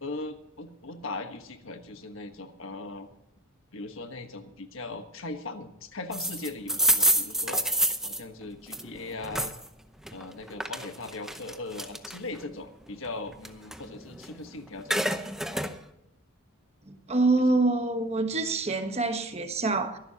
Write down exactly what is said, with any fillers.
呃，我我打的游戏可能就是那种呃，比如说那种比较开放开放世界的游戏，比如说好像是 G T A 啊，呃那个《荒野大镖客二》啊之类这种比较，嗯，或者是《刺客信条》这种。哦，我之前在学校